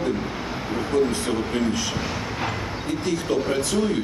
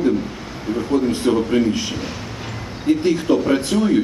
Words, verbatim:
Виходимо з цього приміщення. І ті, хто працюють,